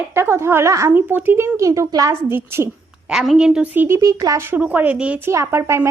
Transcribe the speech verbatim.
একটা কথা হলো আমি প্রতিদিন কিন্তু ক্লাস দিচ্ছি, আমি কিন্তু সিডিপি ক্লাস শুরু করে দিয়েছি আপার প্রাইমারি